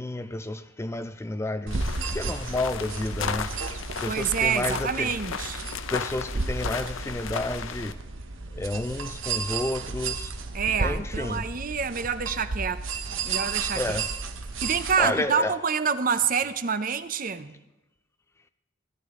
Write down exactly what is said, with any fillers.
pessoas que têm mais afinidade, o que é normal da vida, né? Pessoas pois é, mais exatamente. Afin... Pessoas que têm mais afinidade é, uns com os outros. É, enfim. Então aí é melhor deixar quieto. Melhor deixar é. quieto. E vem cá, Olha, tu tá é... acompanhando alguma série ultimamente?